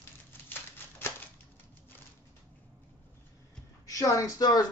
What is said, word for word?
Shining Stars